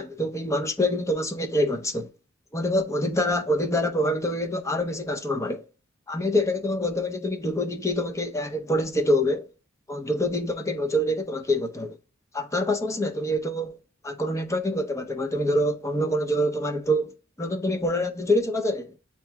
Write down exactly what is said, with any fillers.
তো এই মানুষগুলো কিন্তু তোমার সঙ্গে এড হচ্ছে, তোমাদের ওদের দ্বারা ওদের দ্বারা প্রভাবিত হয়ে কিন্তু আরো বেশি কাস্টমার বাড়ে। আমি তো এটাকে তোমাকে বলতে পারি যে তুমি দুটো দিককে তোমাকে ইম্পর্টেন্স দিতে হবে, দুটো দিক তোমাকে নজরে রেখে তোমাকে ইয়ে করতে হবে। আর তার পাশাপাশি না তুমি হয়তো কোনো নেটওয়ার্কিং করতে পারতে, মানে তুমি ধরো অন্য কোনো ধরো তোমার একটু নতুন তুমি প্রোডাক্ট আনতে চলেছো বাজারে,